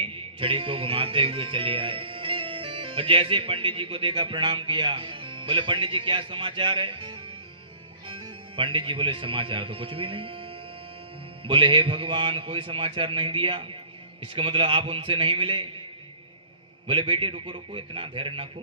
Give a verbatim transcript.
छड़ी को घुमाते हुए चले आए और जैसे पंडित जी को देखा प्रणाम किया। बोले पंडित जी क्या समाचार है? पंडित जी बोले समाचार तो कुछ भी नहीं। बोले हे भगवान कोई समाचार नहीं दिया, इसका मतलब आप उनसे नहीं मिले? बोले बेटे रुको रुको, इतना धैर्य न रखो।